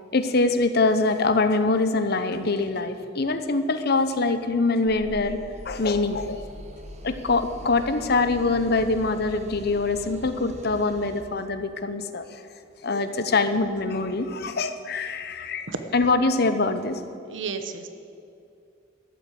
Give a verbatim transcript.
It stays with us at our memories and life, daily life. Even simple clothes like human wear wear meaning. A co- cotton sari worn by the mother every day, or a simple kurta worn by the father becomes a, uh, it's a childhood memory. And what do you say about this? Yes, yes.